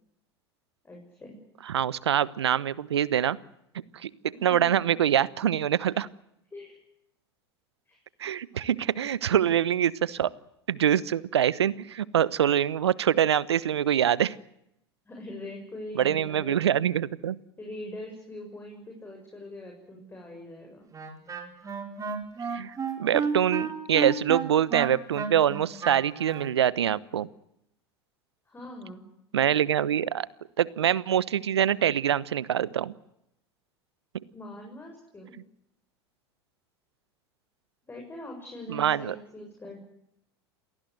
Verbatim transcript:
अच्छा। हाँ, उसका आप नाम मेरे को भेज देना क्योंकि इतना बड़ा नाम मेरे को याद तो नहीं होने वाला। ठीक है, solo levelling is jujutsu Kaisen, और सोलो लेवलिंग बहुत छोटा नाम था इसलिए मेरे को याद है। अरे कोई बड़े नेम मैं बिल्कुल याद नहीं कर सकता। रीडर्स व्यू पॉइंट पे सर्च करोगे वेबटून पे आ ही जाएगा। वेबटून, यस, लोग बोलते हैं वेबटून पे ऑलमोस्ट सारी चीजें मिल जाती हैं आपको। हाँ हाँ। मैंने लेकिन अभी तक मैं मोस्टली चीजें ना टेलीग्राम से निकालता हूँ। मानवास क्यों? बेटर ऑप्शन है, मान स्लाइड्स यूज करना।